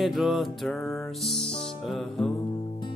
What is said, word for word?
Daughter's a home.